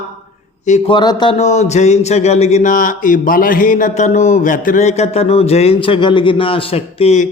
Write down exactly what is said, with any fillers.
ఈ కొరతను జయించగలిగిన, ఈ బలహీనతను వ్యతిరేకతను జయించగలిగిన శక్తి